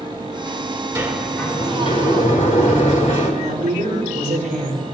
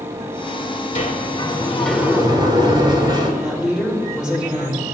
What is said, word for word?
W was at hand.